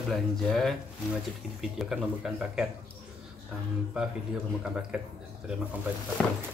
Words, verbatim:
Belanja ini wajib divideokan pembukaan paket, tanpa video pembukaan paket terima komplit.